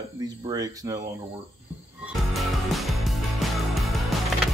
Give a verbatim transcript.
These brakes no longer work.